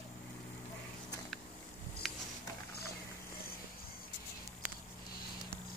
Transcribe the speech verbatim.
(no speech)